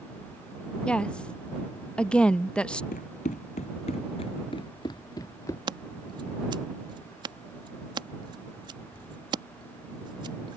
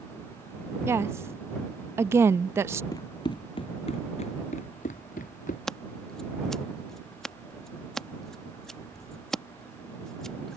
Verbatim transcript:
Yes. Again, that's